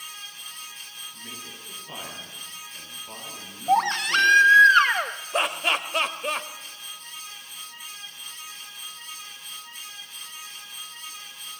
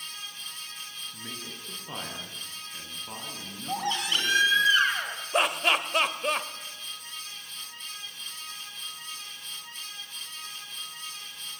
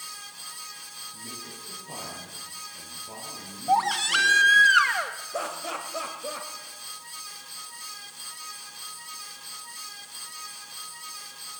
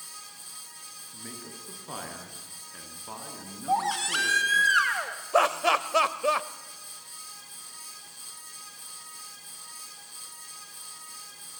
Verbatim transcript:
Make up the fire and buy a new sword.